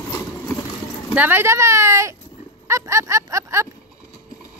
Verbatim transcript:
Dawaj, dawaj! Up, up, up, up, up!